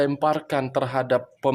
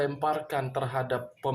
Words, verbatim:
lemparkan terhadap